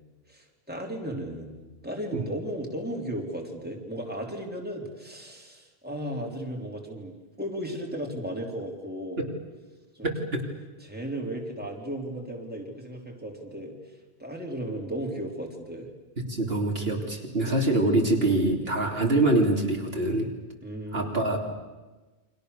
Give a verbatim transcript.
딸이면은 딸이면 너무 너무 귀여울 것 같은데 뭔가 아들이면은 아 아들이면 뭔가 좀 꼴 보기 싫을 때가 좀 많을 것 같고 좀 쟤는 왜 이렇게 나 안 좋은 것만 때문에 이렇게 생각할 것 같은데 딸이 그러면 너무 귀여울 것 같은데 그치, 너무 귀엽지. 근데 사실 우리 집이 다 아들만 있는 집이거든. 음, 아빠